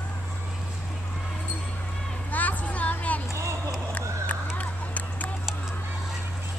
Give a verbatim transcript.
Glasses already.